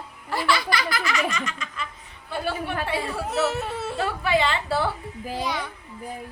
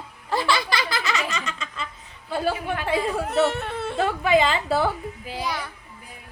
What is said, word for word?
Malungkot tayo. Dog. Dog ba yan? Dog? Bear? Yeah. Bear.